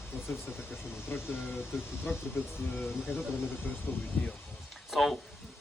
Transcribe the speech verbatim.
Оце все таке, що трактор під механізатори не використовують ніяк. So,